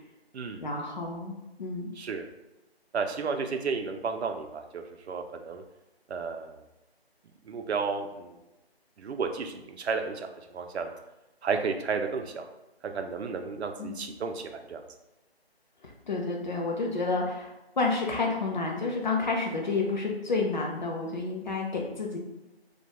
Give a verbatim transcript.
嗯。然后嗯。是，呃，希望这些建议能帮到你吧。就是说可能，呃，目标，嗯，如果即使已经拆得很小的情况下，还可以拆得更小，看看能不能让自己嗯。启动起来这样子。对对对，我就觉得万事开头难，就是刚开始的这一步是最难的，我就应该给自己